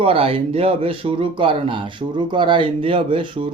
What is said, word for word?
করা হিন্দি হবে শুরু করনা, শুরু করা হিন্দি হবে শুরু